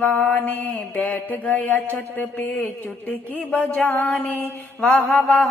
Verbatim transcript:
वाने बैठ गया छत पे चुटकी बजाने, वाह वाह।